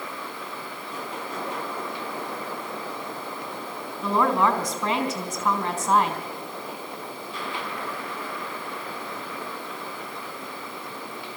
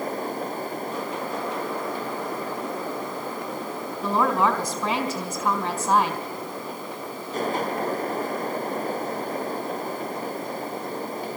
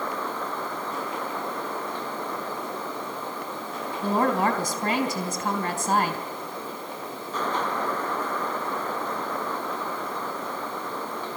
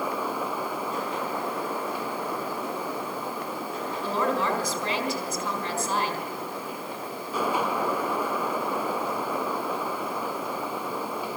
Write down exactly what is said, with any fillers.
The Lord of Arkham sprang to his comrade's side.